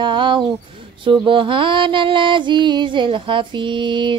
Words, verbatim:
सुबहानल अजीज़िल Hafeez.